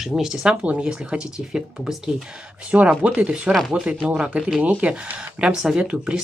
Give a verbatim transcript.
вместе с ампулами, если хотите эффект побыстрее. Все работает и все работает на ура. К этой линейке прям советую присмотреться.